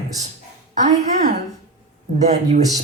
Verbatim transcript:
I have. Then you